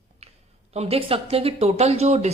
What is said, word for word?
तो हम देख सकते हैं कि टोटल जो